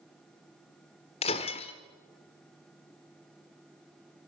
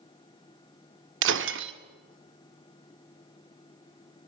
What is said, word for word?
(no speech)